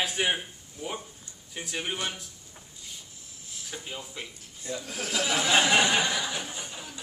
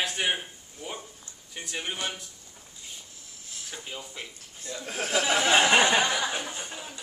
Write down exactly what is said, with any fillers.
As their vote, since everyone except your faith. Yeah.